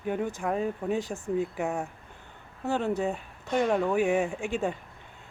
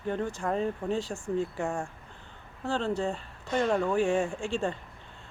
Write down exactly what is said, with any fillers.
연휴 잘 보내셨습니까? 오늘은 이제 토요일날 오후에 애기들